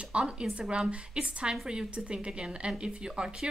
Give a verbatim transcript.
on Instagram, it's time for you to think again. And if you are curious